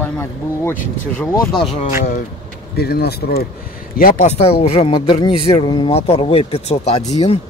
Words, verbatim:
Поймать было очень тяжело, даже перенастроив. Я поставил уже модернизированный мотор вэ пятьсот один.